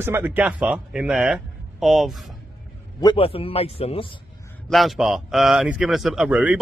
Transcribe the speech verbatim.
To make the gaffer in there of Whitworth and Mason's lounge bar, uh, and he's given us a, a route.